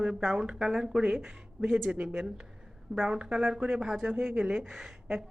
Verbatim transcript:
Brown colour করে ভেজে নেবেন। ব্রাউন কালার করে ভাজা হয়ে গেলে এক